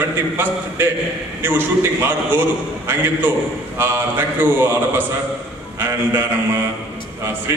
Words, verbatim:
Twenty first day ನೀವು shooting ಮಾಡಬಹುದು. ಹಂಗಿತ್ತು. Thank you ಆಡಪ್ಪ sir. And ನಮ್ಮ ಶ್ರೀ